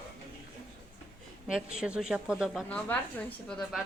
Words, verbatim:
Jak się Zuzia podoba? No bardzo mi się podoba.